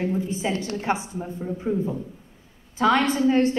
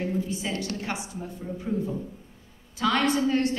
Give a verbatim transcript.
would be sent to the customer for approval. Times in those days